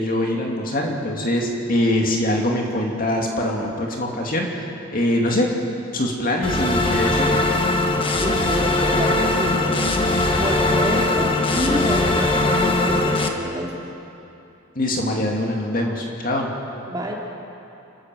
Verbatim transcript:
yo ir a almorzar. Entonces, eh, si algo me cuentas para una próxima ocasión, eh, no sé, sus planes y qué desea. Sí, claro, totalmente. Entonces, igual por hoy y nos vemos en otra ocasión. ¿Vale? Listo, María, de una, nos vemos. Chao. Bye.